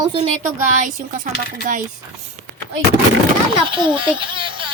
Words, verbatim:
Uso na ito guys, yung kasama ko guys. Ay, na putik.